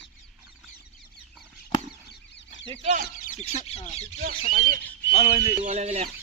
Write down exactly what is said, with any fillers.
Siksa. Siksa. Siksa. Sa pagi. Paano hindi? Wala wala.